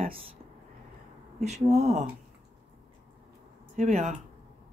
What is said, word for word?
Yes. Yes, you are. Here we are.